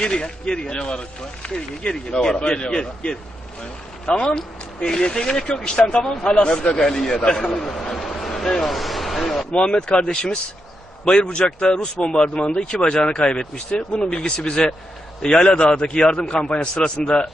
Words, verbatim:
Geri gel, geri gel. Ne var akla? Geri gel, geri gel. Ne var? Geri, geri, geri. Tamam. Ehliyete gerek yok. İşlem tamam. Halas. Mevdek ehliyet. Eyvallah. Eyvallah. Muhammed kardeşimiz Bayırbucak'ta Rus bombardımanında iki bacağını kaybetmişti. Bunun bilgisi bize Yayladağ'daki yardım kampanyası sırasında